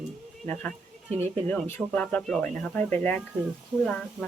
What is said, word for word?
นะคะทีนี้เป็นเรื่องของโชคลาภรับรอยนะคะไพ่ใบแรกคือคู่รัก